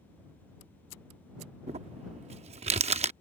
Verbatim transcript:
(no speech)